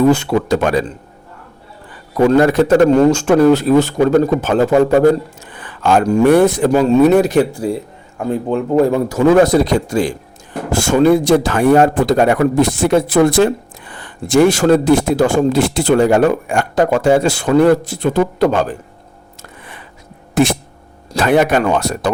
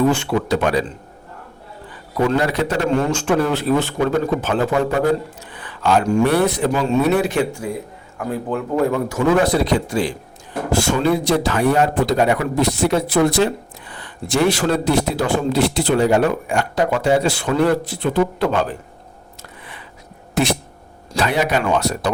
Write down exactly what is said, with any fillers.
Use করতে পারেন। কন্যার ক্ষেত্রে মুনস্টোন ইউজ ইউজ করবেন, খুব ভালো ফল পাবেন। আর মেষ এবং মিনের ক্ষেত্রে আমি বলবো, এবং ধনুরাশির ক্ষেত্রে শনির যে ঢাইয়ার প্রতিকার, এখন বৃশ্চিকের চলছে, যেই শনির দৃষ্টি দশম দৃষ্টি চলে গেল, একটা কথা আছে, শনি হচ্ছে চতুর্থভাবে ঢাইয়া কেন আসে।